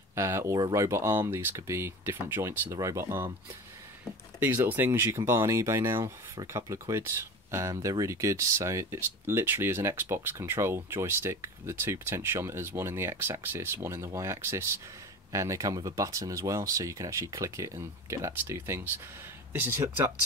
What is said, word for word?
uh, or a robot arm. These could be different joints of the robot arm. These little things you can buy on eBay now for a couple of quid. Um, they're really good, so it's literally as an Xbox control joystick, the two potentiometers, one in the X-axis, one in the Y-axis, and they come with a button as well, so you can actually click it and get that to do things. This is hooked up